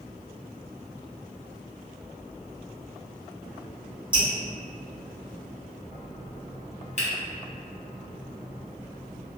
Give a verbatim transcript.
(no speech)